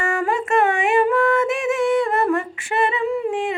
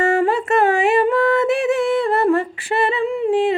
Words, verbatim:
రామకాయమాదిదేవమక్షరం నిర